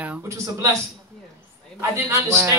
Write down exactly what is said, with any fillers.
which was a blessing. I didn't understand.